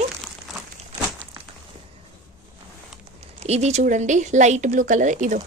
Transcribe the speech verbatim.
ఇది చూడండి light blue colour, ఇదో